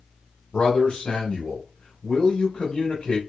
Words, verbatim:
Brother Samuel, will you communicate